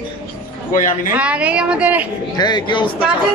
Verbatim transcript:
কই আমি নাই। আর এই আমাদের হ্যাঁ কি অবস্থা?